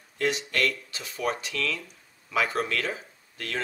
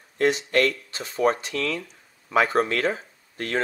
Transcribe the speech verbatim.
is eight to fourteen micrometer. The unit